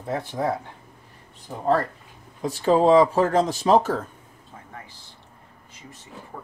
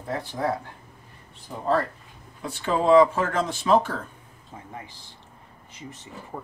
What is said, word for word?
That's that. So, all right, let's go uh, put it on the smoker. My nice, juicy pork.